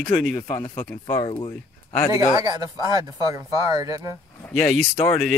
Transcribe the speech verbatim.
You couldn't even find the fucking firewood. I had Nigga, to go. I got the. I had the fucking fire, didn't I? Yeah, you started it.